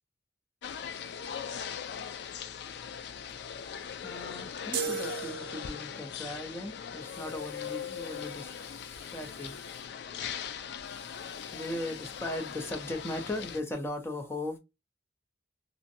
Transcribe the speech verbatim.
Island. It's not only traffic. Despite the subject matter, there's a lot of hope